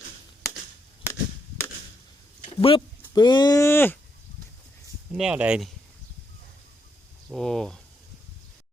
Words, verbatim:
บึ๊บปื้อแนวใดนี่โอ้